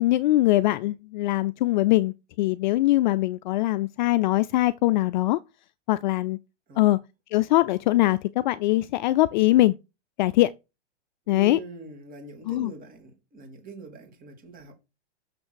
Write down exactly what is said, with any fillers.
những người bạn làm chung với mình thì nếu như mà mình có làm sai, nói sai câu nào đó hoặc là, Ừm. ờ, thiếu sót ở chỗ nào thì các bạn ấy sẽ góp ý mình cải thiện. Đấy. Ừm, là những Ờ. cái người bạn là những cái người bạn khi mà chúng ta học